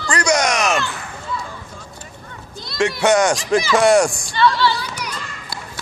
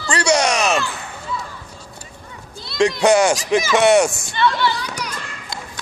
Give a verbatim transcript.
Rebound! Big pass, big pass.